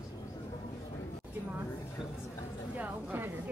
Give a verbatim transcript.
Ja, okay.